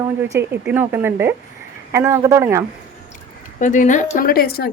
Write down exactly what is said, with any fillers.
ചോദിച്ചാൽ എത്തി നോക്കുന്നുണ്ട്. എന്നാൽ നമുക്ക് തുടങ്ങാം. അപ്പോൾ ഇതിന് നമ്മൾ ടേസ്റ്റ് നോക്കി